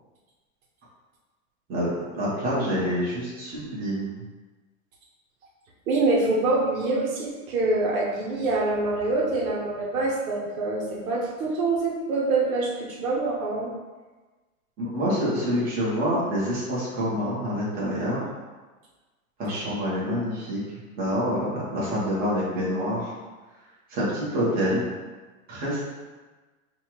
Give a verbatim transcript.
La la plage, elle est juste sublime. Oui, mais il faut pas oublier aussi qu'à Gili, il y a la marée haute et la marée basse. Donc, euh, c'est pas tout le temps cette belle plage que tu vas voir, hein. M- Moi, ce- celui que je veux voir, les espaces communs à l'intérieur, ta chambre, elle est magnifique. Dehors, euh, la, la salle de bain avec baignoire. C'est un petit hôtel, très